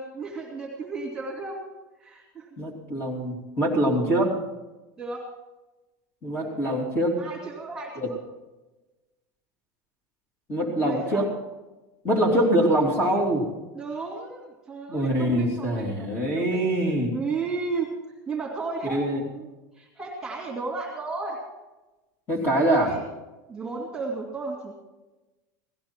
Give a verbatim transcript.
Được cái gì cho không? Mất lòng, mất lòng trước. Được. Mất lòng trước. Hai chữ, hai chữ. Mất lòng trước. Mất lòng trước được lòng sau. Đúng. Ôi giời. Ừ. Nhưng mà thôi hết, ừ. hết cái để đố bạn thôi. Hết cái rồi à? Vốn từ của tôi chỉ